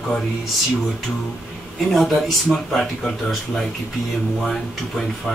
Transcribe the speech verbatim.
C O two and other small particle dust like P M one, two point five